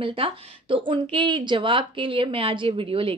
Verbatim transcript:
मिलता। तो उनके जवाब के लिए मैं आज ये वीडियो ले